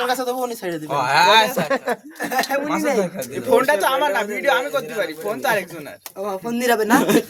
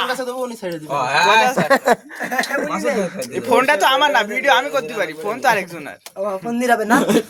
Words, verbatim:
ফোনটা তো আমার না, ভিডিও আমি করতে পারি, ফোন তো আরেকজনের। ফোন দিরাবে না